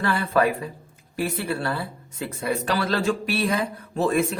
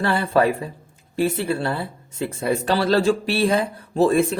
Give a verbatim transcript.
कितना है फाइव है, पी सी कितना है सिक्स है। इसका मतलब जो P है वो ए सी